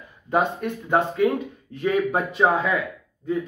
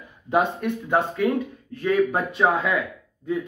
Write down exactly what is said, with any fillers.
Das ist das Kind, ये बच्चा है।